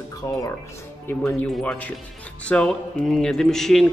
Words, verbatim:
color when you watch it. So mm, the machine